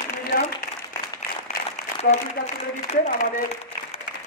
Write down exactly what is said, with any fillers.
medium trophy ছাত্র দিচ্ছেন আমাদের